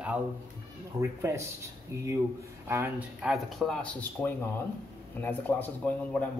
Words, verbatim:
I'll request you, and as the class is going on, and as the class is going on, what I'm